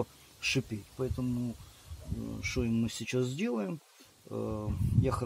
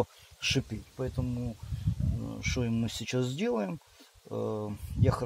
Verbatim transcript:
шипеть. Поэтому что мы сейчас сделаем? Я